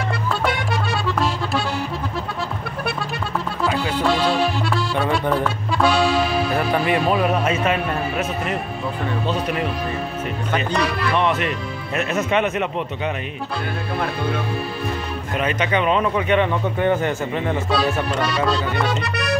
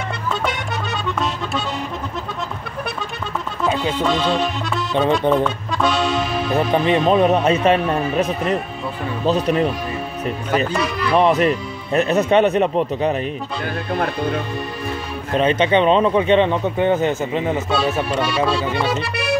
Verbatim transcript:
Esto mucho, pero ver, espérate. Ese está en mi bemol, ¿verdad? Ahí está en, en re sostenido. Dos sostenidos. Dos sostenidos. Sí. Está sí. Aquí. No, sí. Esa escala sí la puedo tocar ahí. Debe ser como Arturo. Pero ahí está cabrón, no cualquiera, no cualquiera se, se prende la escala esa para tocar una canción así.